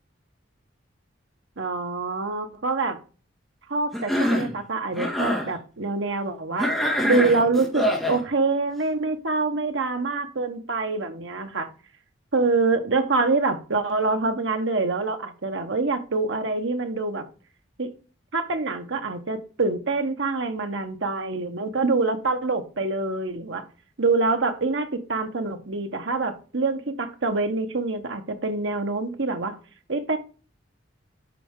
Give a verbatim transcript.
อ๋อก็แบบชอบแต่ไม่ใช่ภาษาอาจจะชอบแบบแนวแนวแบบว่าดูแล้วรู้สึกโอเคไม่ไม่เศร้าไม่ดราม่าเกินไปแบบเนี้ยค่ะคือด้วยความที่แบบเราเราทำงานเหนื่อยแล้วเราอาจจะแบบว่าอยากดูอะไรที่มันดูแบบเฮ้ยถ้าเป็นหนังก็อาจจะตื่นเต้นสร้างแรงบันดาลใจหรือไม่ก็ดูแล้วตลกไปเลยหรือว่าดูแล้วแบบเอ้ยน่าติดตามสนุกดีแต่ถ้าแบบเรื่องที่ตักจะเว้นในช่วงนี้ก็อาจจะเป็นแนวโน้มที่แบบว่าเอ้ยไป